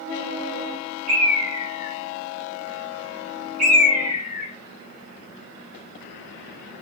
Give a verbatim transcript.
(no speech)